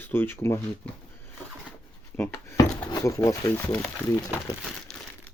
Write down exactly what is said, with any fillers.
стоечку магнітну. О, похвастаюся вам. Дивіться.